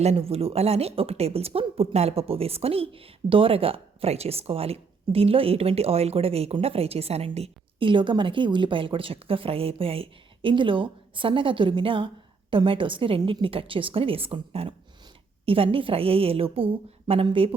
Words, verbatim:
తెల్ల నువ్వులు అలానే ఒక టేబుల్ స్పూన్ పుట్నాల పప్పు వేసుకొని దోరగా ఫ్రై చేసుకోవాలి. దీనిలో ఎటువంటి ఆయిల్ కూడా వేయకుండా ఫ్రై చేశానండి. ఈలోగా మనకి ఉల్లిపాయలు కూడా చక్కగా ఫ్రై అయిపోయాయి. ఇందులో సన్నగా తురిమిన టొమాటోస్ని రెండింటిని కట్ చేసుకొని వేసుకుంటున్నాను. ఇవన్నీ ఫ్రై అయ్యేలోపు మనం వేపు